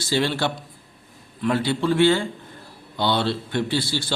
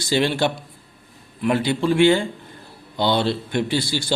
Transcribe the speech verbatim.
seven का multiple भी है और फिफ्टी सिक्स